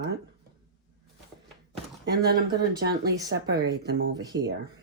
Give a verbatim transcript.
And then I'm going to gently separate them over here.